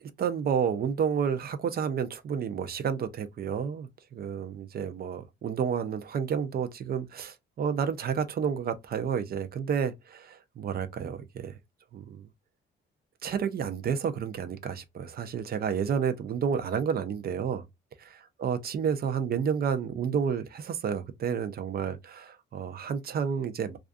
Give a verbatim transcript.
일단 뭐 운동을 하고자 하면 충분히 뭐 시간도 되고요. 지금 이제 뭐 운동하는 환경도 지금 어 나름 잘 갖춰 놓은 것 같아요 이제. 근데 뭐랄까요? 이게 좀 체력이 안 돼서 그런 게 아닐까 싶어요. 사실 제가 예전에도 운동을 안 한 건 아닌데요. 어 짐에서 한 몇 년간 운동을 했었어요. 그때는 정말 어 한창 이제